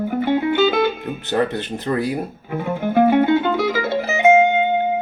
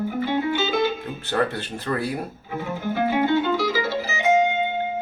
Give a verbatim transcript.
Oops, sorry, position three even.